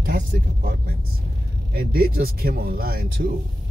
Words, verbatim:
fantastic apartments, and they just came online too.